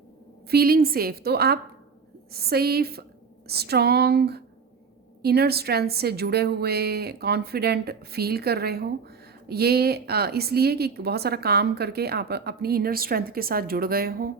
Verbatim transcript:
Feeling safe, तो आप safe, strong, inner strength से जुड़े हुए, कॉन्फिडेंट फील कर रहे हो। ये इसलिए कि बहुत सारा काम करके आप अपनी इनर स्ट्रेंथ के साथ जुड़ गए हो